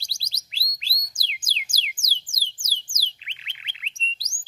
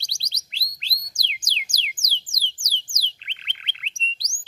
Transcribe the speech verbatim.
(no speech)